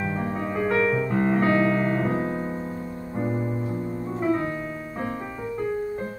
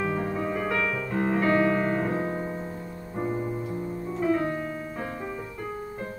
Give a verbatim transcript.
(no speech)